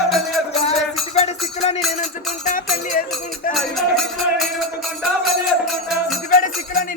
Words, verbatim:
సిద్దిపేట సిక్కులని నేను ఉంచుకుంటా పెళ్లి వేసుకుంటా సిద్దిపేట సిక్కులని